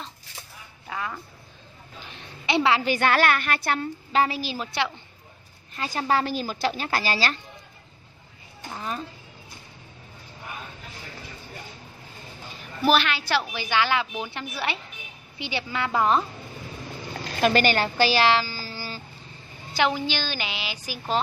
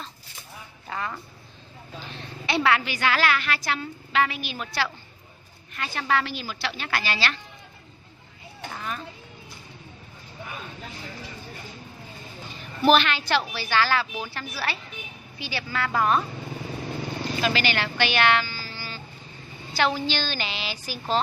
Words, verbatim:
Đó. Em bán với giá là hai trăm ba mươi nghìn một chậu. hai trăm ba mươi nghìn một chậu nhá cả nhà nhá. Đó. Mua hai chậu với giá là bốn trăm rưỡi. Phi điệp ma bó. Còn bên này là cây um, châu như nè, xinh quá.